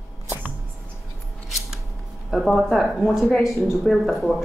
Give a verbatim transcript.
About that motivation to build the fort.